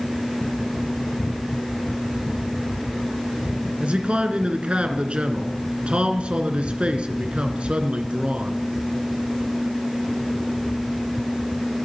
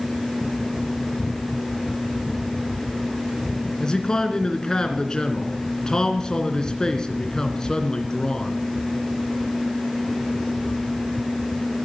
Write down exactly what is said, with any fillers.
As he climbed into the cab of the general, Tom saw that his face had become suddenly drawn.